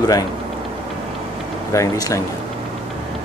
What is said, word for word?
Brian. Brian, die slang je.